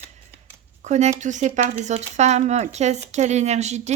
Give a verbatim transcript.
Connecte ou sépare des autres femmes. Qu'est-ce, quelle énergie